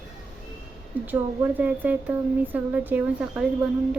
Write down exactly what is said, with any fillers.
जॉबवर जायचं आहे तर मी सगळं जेवण सकाळीच बनवून